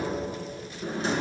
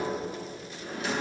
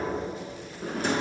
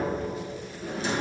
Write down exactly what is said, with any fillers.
(no speech)